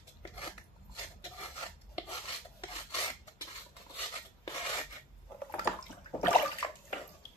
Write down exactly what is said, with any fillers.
(no speech)